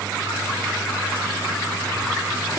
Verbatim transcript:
(no speech)